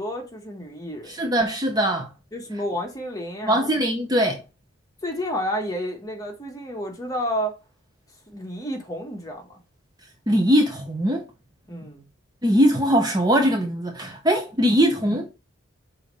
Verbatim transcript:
多就是女艺人。是的，是的。就什么王心凌。王心凌，对。最近好像也那个，最近我知道李艺彤，你知道吗？李艺彤。嗯。李艺彤好熟啊，这个名字。哎，李艺彤。